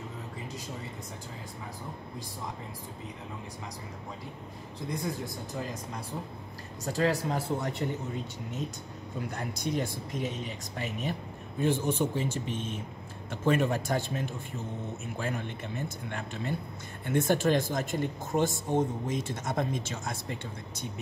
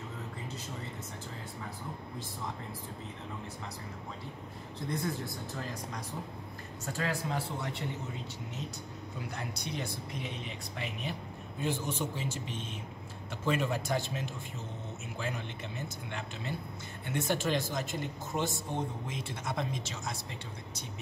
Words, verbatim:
We're going to show you the sartorius muscle, which so happens to be the longest muscle in the body. So this is your sartorius muscle. The sartorius muscle actually originates from the anterior superior iliac spine here, which is also going to be the point of attachment of your inguinal ligament in the abdomen. And this sartorius will actually cross all the way to the upper medial aspect of the tibia.